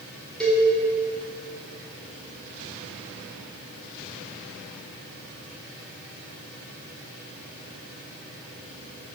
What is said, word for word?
(no speech)